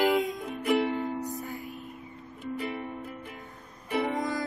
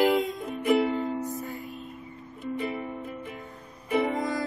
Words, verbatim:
(no speech)